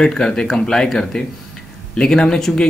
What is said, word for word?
करते, कंप्लाई करते, लेकिन हमने चूंकि